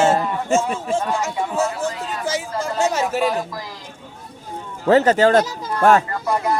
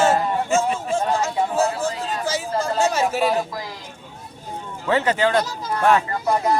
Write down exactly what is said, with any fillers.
होईल का तेवढ्यात?